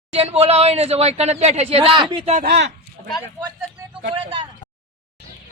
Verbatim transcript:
જેન બોલાવો ને જો કને બેઠે છે દા બીતા થા તારે પોત તક તો બોલે તા